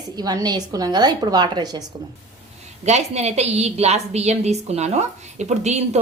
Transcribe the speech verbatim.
ఇవన్నీ వేసుకున్నాం కదా, ఇప్పుడు వాటర్ వేసేసుకుందాం. గైస్ నేనైతే ఈ గ్లాస్ బియ్యం తీసుకున్నాను. ఇప్పుడు దీంతో